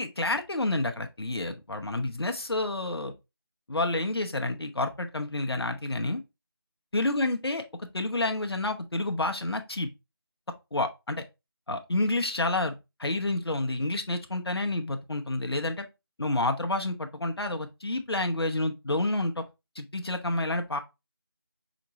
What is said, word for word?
క్లారిటీగా ఉందండి అక్కడ క్లియర్ మన బిజినెస్ వాళ్ళు ఏం చేశారంటే, ఈ కార్పొరేట్ కంపెనీలు గాని, ఆటిలి గాని, తెలుగంటే ఒక తెలుగు లాంగ్వేజ్ అన్నా, ఒక తెలుగు భాష అన్నా చీప్. తక్కువ. అంటే ఆహ్, ఇంగ్లీష్ చాలా హై రేంజ్‌లో ఉంది. ఇంగ్లీష్ నేర్చుకుంటేనే నీ బతుకుంటుంది. లేదంటే నువ్వు మాతృభాషను పట్టుకుంటే అదొక చీప్ లాంగ్వేజ్. నువ్వు డౌన్‌లో ఉంటావు. 'చిట్టి చిలకమ్మ' ఇలాంటి పా